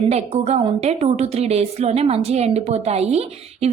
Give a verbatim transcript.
ఎండ ఎక్కువగా ఉంటే టూ టు త్రీ డేస్లోనే మంచిగా ఎండిపోతాయి.